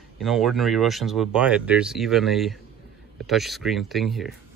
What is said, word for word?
you know, ordinary Russians would buy it. There's even a, a touch screen thing here.